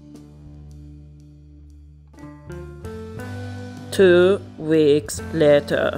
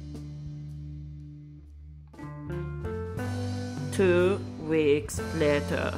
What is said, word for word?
Two weeks later.